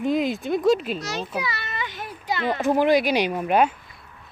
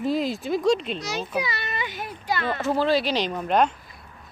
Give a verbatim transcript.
please তুমি good Gill no তোমারও এগিয়ে নেই আমরা